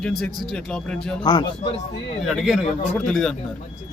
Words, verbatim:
Emergency exit ఎట్లా operate చేయాలి అడిగాను, ఎవరు కూడా తెలియదు అంటున్నారు.